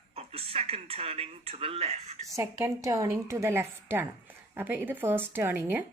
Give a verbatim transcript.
of the second turning to the left. Second turning to the left ആണ്. അപ്പോൾ ഇത് first turning,